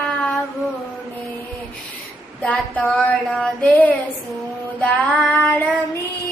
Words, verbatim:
આવો ને દાંતણ દેશું દાળની